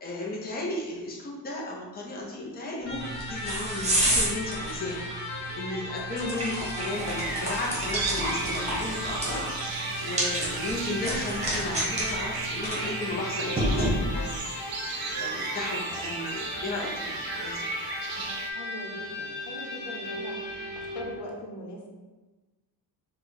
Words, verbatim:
آآ متهيأ لي الأسلوب ده أو الطريقة دي متهيأ لي ممكن تجيب معاهم النتيجة اللي أنتِ عايزاها، إن يتقبّلوا منِّك التنازل، بالعكس ممكن مش تبعتي له متأخّر ويمكن ده يخلّيكِ بعد كده تعرفي تقولي إيه الملاحظة اللي أنتِ عايزاها لو اتاحت يعني، إيه رأيِك في الفكرة دي؟ حلو جدًا، حلو جدًا إن أنا أختار الوقت المناسب.